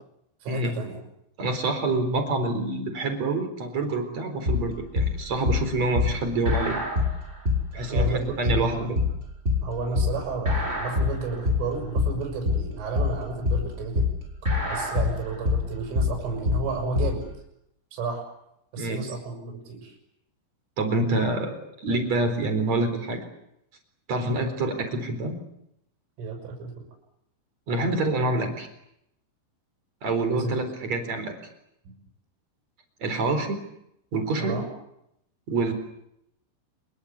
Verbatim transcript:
في حتة مم. تانية. انا الصراحه المطعم اللي بحبه قوي بتاع برجر وبتاع بافل برجر، يعني الصراحه بشوف ان هو ما فيش حد يقول عليه، بحس ان هو في حته تانيه لوحده كده. هو انا الصراحه بافل برجر بحبه قوي. بافل برجر دي علامه من علامات البرجر كده كده. بس لا، انت لو جربت يعني في ناس اقوى منه. هو هو جامد بصراحه، بس في مم. ناس اقوى منه كتير. طب انت ليك بقى في، يعني هقول لك الحاجه، تعرف انا اكتر اكل بحبها؟ هي اكتر كده بتبقى انا بحب ثلاث انواع من الاكل، او اللي هو زي ثلاث حاجات يعني من الاكل: الحواوشي والكشري اه. والبيتزا.